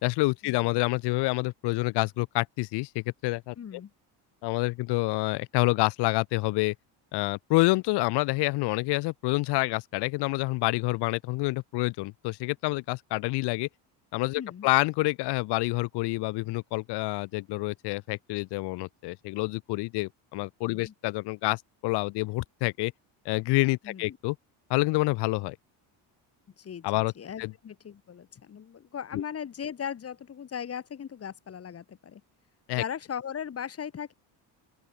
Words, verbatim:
আসলে উচিত আমাদের আমরা যেভাবে আমাদের প্রয়োজনীয় গাছগুলো কাটতেছি, সেক্ষেত্রে দেখা যাচ্ছে হুম। আমাদের কিন্তু আ একটা হলো গাছ লাগাতে হবে। আ প্রয়োজন তো আমরা দেখি এখন অনেকেই আছে প্রয়োজন ছাড়া গাছ কাটে। কিন্তু আমরা যখন বাড়িঘর বানাই তখন কিন্তু এটা প্রয়োজন। তো সেক্ষেত্রে আমাদের গাছ কাটারই লাগে। আমরা যদি একটা হুম। প্ল্যান করে কা বাড়িঘর করি বা বিভিন্ন কলকা যেগুলো রয়েছে ফ্যাক্টরি যেমন হচ্ছে সেগুলো যদি করি যে আমার হুম। পরিবেশটা যেন গাছপালা দিয়ে ভর্তি থাকে, অ্যা গ্রিনারি থাকে হুম। একটু, তাহলে কিন্তু মনে হয় ভালো হয়। জি, জি, আবার জি। হচ্ছে যে একদমই ঠিক বলেছেন। গ জি। মানে যে যার যতটুকু জায়গা আছে কিন্তু গাছপালা লাগাতে পারে। যারা একদম। শহরের বাসায় থাকে